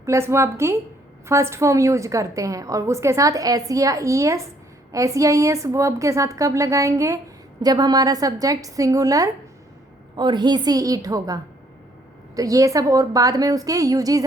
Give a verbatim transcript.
Plus वो आपकी first form use करते हैं, और उसके साथ एस या ई एस, एस या ई एस वर्ब के साथ कब लगाएंगे, जब हमारा सब्जेक्ट सिंगुलर और ही सी इट होगा। तो ये सब और बाद में उसके यूजेस